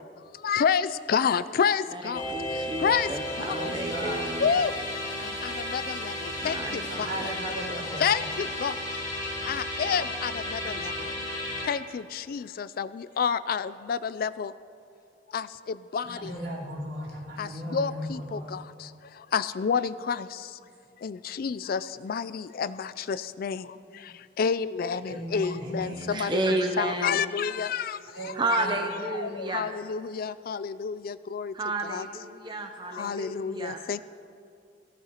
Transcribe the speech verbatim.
Praise God. Praise God. Praise God. Woo. At another level. Thank you, Father. Thank you, God. I am at another level. Thank you, Jesus, that we are at another level as a body, as your people, God, as one in Christ. In Jesus' mighty and matchless name. Amen and amen. Somebody shout hallelujah. Hallelujah. Hallelujah. Hallelujah. Glory to God. Hallelujah. Hallelujah. Thank